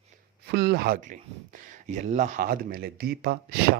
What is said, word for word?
Full ಆಗಲಿ. ಎಲ್ಲ ಆದಮೇಲೆ ದೀಪ ಶಾ